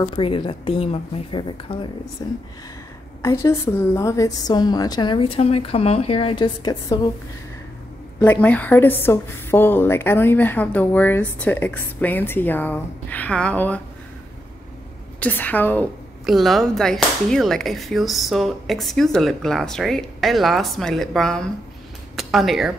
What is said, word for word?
incorporated a theme of my favorite colors, and I just love it so much. And every time I come out here, I just get so, like, my heart is so full. Like, I don't even have the words to explain to y'all how, just how loved I feel. Like, I feel so, excuse the lip gloss, right? I lost my lip balm on the airport.